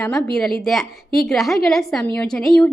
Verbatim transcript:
ನಾಮ ಬೀರಲಿದೆ. ಈ ಗ್ರಹಗಳ ಸಂಯೋಜನೆಯು